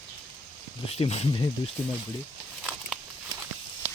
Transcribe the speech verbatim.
ದೃಷ್ಟಿ ಮಾಡಿ ದೃಷ್ಟಿ ಮಾಡಿಬಿಡಿ.